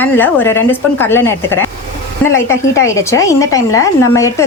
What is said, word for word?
பேனில் ஒரு ரெண்டு ஸ்பூன் கடலை எடுத்துக்கிறேன். லைட்டாக ஹீட் ஆகிடுச்சு. இந்த டைமில் நம்ம எடுத்து